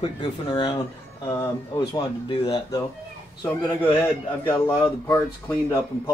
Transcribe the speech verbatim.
Quit goofing around. Um, always wanted to do that though. So I'm going to go ahead. I've got a lot of the parts cleaned up and polished.